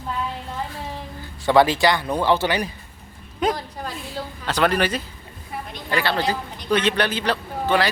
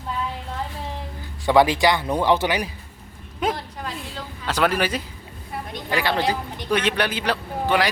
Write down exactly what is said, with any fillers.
ใบร้อยหนึ่งสวัสดีจ้าหนูเอาตัวไหนนี่สวัสดีลุงสวัสดีหน่อยสิสวัสดีครับหน่อยสิเออยิบแล้วยิบแล้วตัวไหน